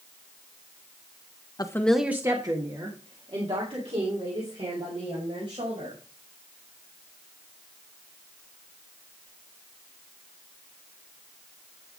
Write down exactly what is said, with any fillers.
A familiar step drew near, and Doctor King laid his hand on the young man's shoulder.